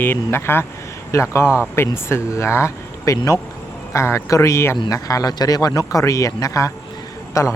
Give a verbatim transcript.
นนะคะแล้วก็เป็นเสือเป็นนกกระเรียนนะคะเราจะเรียกว่านกกระเรียนนะคะตลอด